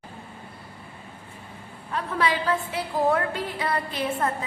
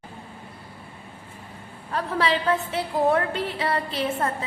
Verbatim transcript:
अब हमारे पास एक और भी केस आता है